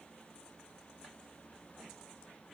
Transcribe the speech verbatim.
(no speech)